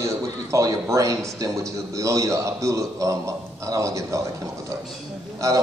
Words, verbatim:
what we call your brain stem, which is below your abdula, um, I don't want to get into all that chemical talk. I don't